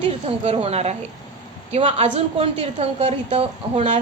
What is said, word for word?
तीर्थंकर होणार आहे किंवा अजून कोण तीर्थंकर इथं होणार